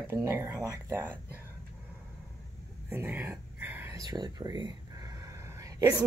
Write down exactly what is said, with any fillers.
Up in there, I like that. And that, it's really pretty. It's